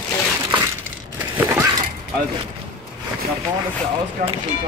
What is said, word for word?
Also, nach vorne ist der Ausgang.